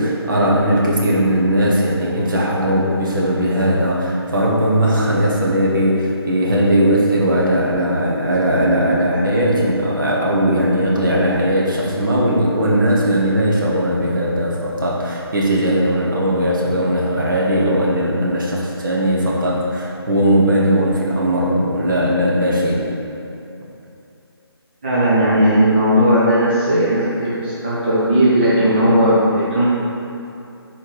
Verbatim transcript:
أرى أن الكثير من الناس يعني انتحروا بسبب هذا. فربما يا صديقي هذا يؤثر على على على على على حياتنا، أو يعني يقضي على حياة شخص ما، وال- والناس يعني لا يشعرون بهذا، فقط يتجاهلون الأمر ويعتبرونه عادي، أو أن أن الشخص الثاني فقط هو مبالغ في الأمر، لا لا لا شيء. فعلا يعني الموضوع ده ناس ناس كتير بتستهتر بيه، لكن هو بيكون